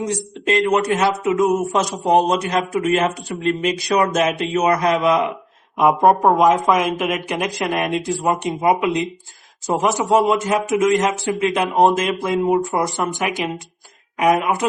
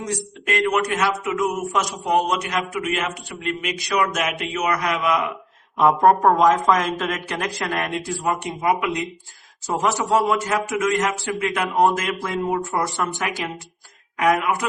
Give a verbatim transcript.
this page, what you have to do, first of all, what you have to do, you have to simply make sure that you are have a, a proper Wi-Fi internet connection and it is working properly. So first of all, what you have to do, you have to simply turn on the airplane mode for some second. And after